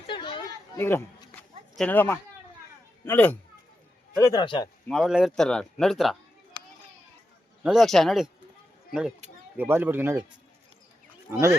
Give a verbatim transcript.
నిగ్రహం చిన్నదమ్మా నడు నడుగుతారా అక్ష మా వాళ్ళు ఎగురుతారు నడుతురా నడు అక్ష నడు నడు ఇక బాయిలు పట్టుకుని నడు నడు